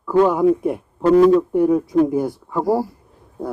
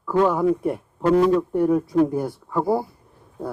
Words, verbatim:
그와 함께 법민족대회를 준비하고